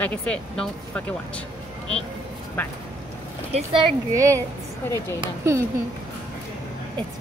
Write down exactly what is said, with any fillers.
Like I said, don't fucking watch. Bye. These are grits. What are Jaden? It's